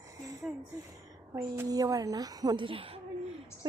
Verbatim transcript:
ওই ইয়ে পারে না মন্দিরে